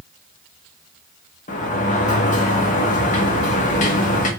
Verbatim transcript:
(no speech)